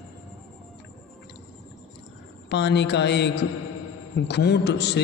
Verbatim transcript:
पानी का एक घूंट श्री